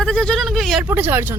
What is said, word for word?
যাওয়ার জন্য নাকি এয়ারপোর্টে যাওয়ার জন্য?